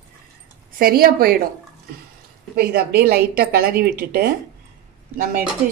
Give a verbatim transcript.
சரியாக போயிடும். இப்போ இதை அப்படியே லைட்டாக கிளறி விட்டுட்டு நம்ம எடுத்து